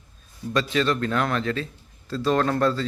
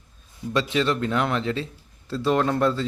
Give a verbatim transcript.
ਬੱਚੇ ਤੋਂ ਬਿਨਾਂ ਵਾ ਜਿਹੜੀ, ਤੇ ਦੋ ਨੰਬਰ ਤੇ